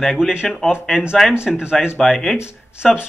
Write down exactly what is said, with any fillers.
regulation of enzyme synthesized by its substrate.